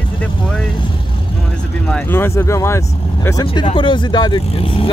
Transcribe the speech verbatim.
E depois não recebi mais. Não recebeu mais? Eu, Eu sempre tive curiosidade aqui.